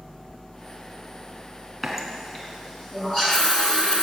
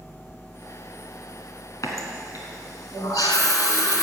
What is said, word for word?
(no speech)